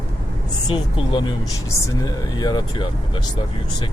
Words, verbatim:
S U V kullanıyormuş hissini yaratıyor arkadaşlar. Yüksek